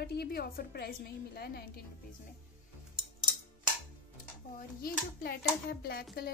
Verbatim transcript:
But ये भी offer price में ही मिला है नाइनटीन रुपीज में। और ये जो प्लेटर है ब्लैक कलर